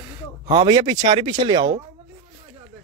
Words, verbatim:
हाँ भैया पीछे आ रही, पीछे ले आओ।